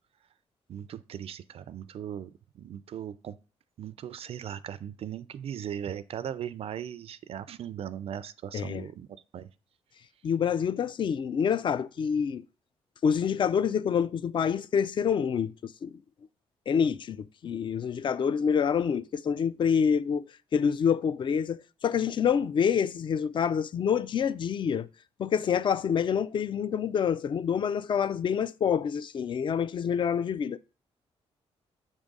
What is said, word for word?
muito triste, cara. Muito, muito, muito, sei lá, cara. Não tem nem o que dizer, velho. Cada vez mais afundando, né, a situação é. do nosso país. E o Brasil tá assim, engraçado que os indicadores econômicos do país cresceram muito, assim. É nítido que os indicadores melhoraram muito. Questão de emprego, reduziu a pobreza. Só que a gente não vê esses resultados assim, no dia a dia. Porque assim, a classe média não teve muita mudança. Mudou, mas nas camadas bem mais pobres. Assim, e realmente eles melhoraram de vida.